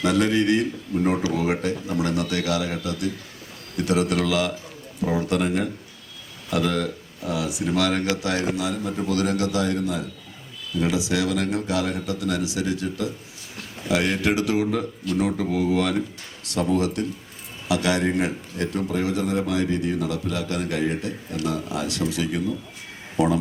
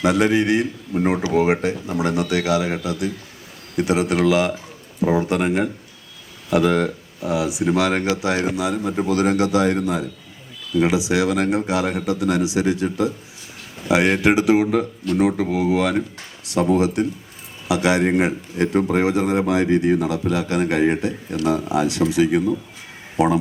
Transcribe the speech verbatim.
നല്ല രീതിയിൽ മുന്നോട്ട് പോകട്ടെ. നമ്മുടെ ഇന്നത്തെ കാലഘട്ടത്തിൽ ഇത്തരത്തിലുള്ള പ്രവർത്തനങ്ങൾ അത് സിനിമാ രംഗത്തായിരുന്നാലും മറ്റു പൊതുരംഗത്തായിരുന്നാലും നിങ്ങളുടെ സേവനങ്ങൾ കാലഘട്ടത്തിനനുസരിച്ചിട്ട് ഏറ്റെടുത്തുകൊണ്ട് മുന്നോട്ട് പോകുവാനും സമൂഹത്തിൽ ആ കാര്യങ്ങൾ ഏറ്റവും പ്രയോജനകരമായ രീതിയിൽ നടപ്പിലാക്കാനും കഴിയട്ടെ എന്ന് ആശംസിക്കുന്നു. ഓണം